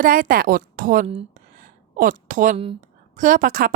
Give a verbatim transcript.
ได้แต่อดทนอดทนเพื่อประคับ